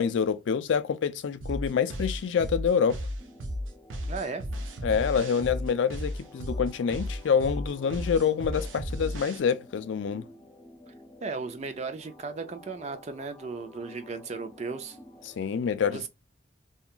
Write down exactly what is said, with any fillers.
europeus, é a competição de clube mais prestigiada da Europa. Ah, é? É, ela reúne as melhores equipes do continente e ao longo dos anos gerou algumas das partidas mais épicas do mundo. É, os melhores de cada campeonato, né, do, dos gigantes europeus. Sim, melhores...